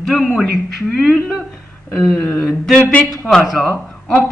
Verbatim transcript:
deux molécules euh, de B trois A en